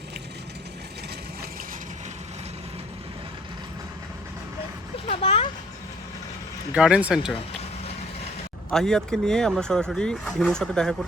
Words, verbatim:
Garden centre. আহিয়াতকে নিয়ে আমরা সরাসরি হিমুর সাথে দেখা করতে